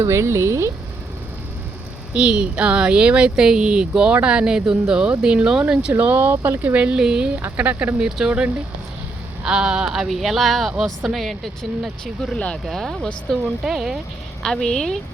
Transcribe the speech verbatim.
వెళ్ళి ఈ ఏవైతే ఈ గోడ అనేది ఉందో దీనిలో నుంచి లోపలికి వెళ్ళి అక్కడక్కడ మీరు చూడండి అవి ఎలా వస్తున్నాయంటే చిన్న చిగురులాగా వస్తూ ఉంటే అవి